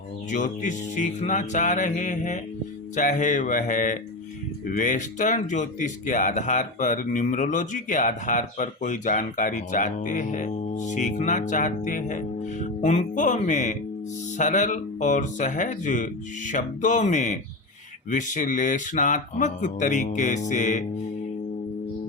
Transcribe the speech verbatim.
ज्योतिष सीखना चाह रहे हैं, चाहे वह वेस्टर्न ज्योतिष के आधार पर, न्यूमरोलॉजी के आधार पर कोई जानकारी चाहते हैं, सीखना चाहते हैं, उनको मैं सरल और सहज शब्दों में विश्लेषणात्मक तरीके से